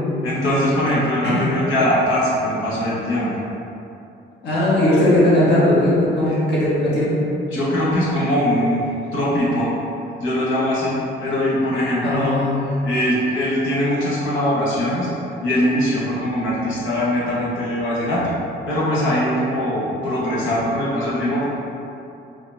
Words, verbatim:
Entonces, por ejemplo, en un río ya, parce, con el paso del tiempo. Ah, ¿y ahorita qué anda cantando? ¿Qué, cómo- qué ritmo tiene? Yo creo que es como un tropipop, yo lo llamo así, pero y, por ejemplo, Ah, él, él tiene muchas colaboraciones y él inició fue como un artista netamente vallenato, pero pues ha ido como progresando con el paso del tiempo